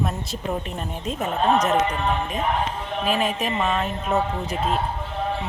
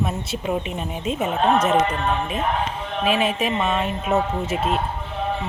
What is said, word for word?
మంచి ప్రోటీన్ అనేది వెళ్ళటం జరుగుతుందండి. నేనైతే మా ఇంట్లో పూజకి